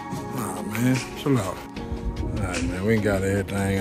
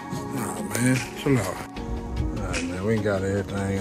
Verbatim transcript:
Oh man, chill out. All right, man, we ain't got everything.